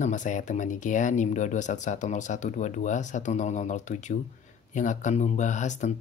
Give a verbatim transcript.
Nama saya Teman I G A, NIM dua dua satu satu nol satu dua dua satu nol nol nol tujuh, yang akan membahas tentang